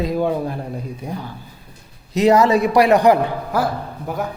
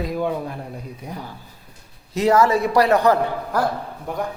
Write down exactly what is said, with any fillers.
हे वाळू घालायला हे ते हां ही आलं की पहिला हॉल हां बघा